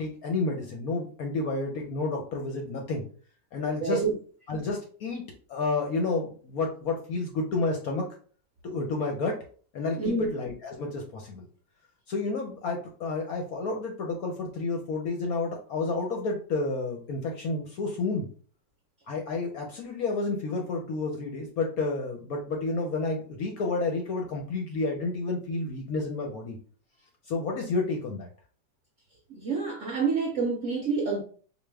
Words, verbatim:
take any medicine, no antibiotic, no doctor visit, nothing. And I'll just I'll just eat, uh, you know, what what feels good to my stomach, to, to my gut, and I'll keep it light as much as possible. So you know, I I, I followed that protocol for three or four days, and I, was- I was out of that uh, infection so soon. I, I absolutely I was in fever for two or three days, but uh, but but you know, when I recovered, I recovered completely. I didn't even feel weakness in my body. So what is your take on that? Yeah, I mean, I completely agree